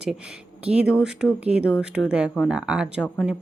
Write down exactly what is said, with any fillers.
কী দুষ্টু কী দুষ্টু দেখো না। আর যখনই